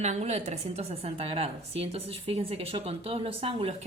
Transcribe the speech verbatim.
un ángulo de trescientos sesenta grados, ¿sí? Entonces fíjense que yo con todos los ángulos que